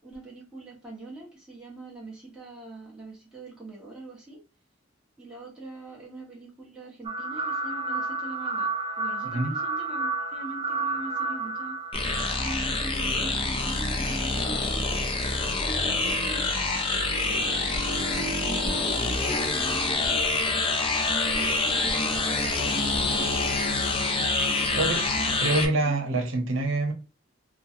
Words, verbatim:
una película española que se llama La mesita, la mesita del comedor, algo así. Y la otra es una película argentina que se llama Cuando acepta la maldad. Bueno, eso también es un tema porque últimamente creo que me han salido muchas... Creo que la, la Argentina que